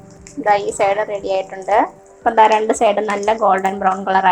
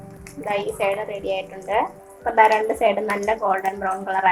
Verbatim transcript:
ഇതാ ഈ side ready ആയിട്ടുണ്ട്. അപ്പോൾ ഇതാ രണ്ട് സൈഡ് നല്ല ഗോൾഡൻ ബ്രൗൺ കളർ